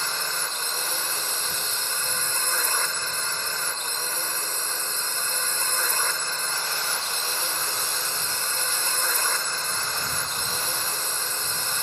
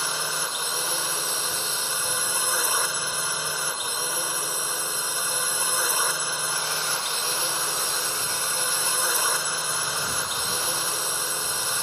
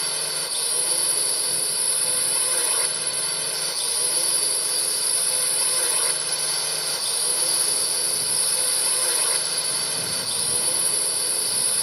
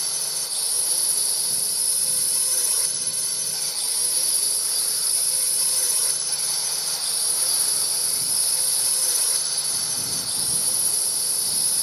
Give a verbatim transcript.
(no speech)